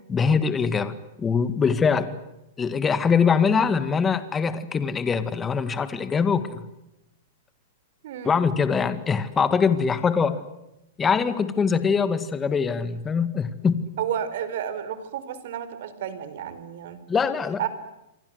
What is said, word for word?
بهادئ الإجابة. وبالفعل الإجا- الحاجة دي بعملها لما أنا أجي أتأكد من إجابة، لو أنا مش عارف الإجابة وكده مم. بعمل كده يعني. فأعتقد دي حركة يعني ممكن تكون ذكية بس غبية يعني، فاهم؟ هو الركوب بس انها ما تبقاش دايما يعني. لا لا لا.